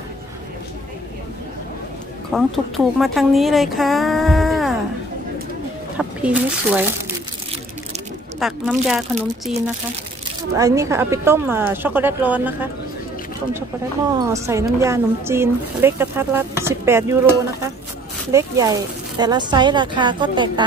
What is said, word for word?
ของถูกๆมาทางนี้เลยค่ะทับพีนี่สวยตักน้ำยาขนมจีนนะคะอันนี้ค่ะเอาไปต้มช็อกโกแลตร้อนนะคะต้มช็อกโกแลตหม้อใส่น้ำยาขนมจีนเล็กกระทัดรัดสิบแปดยูโรนะคะเล็กใหญ่แต่ละไซส์ราคาก็แตกต่าง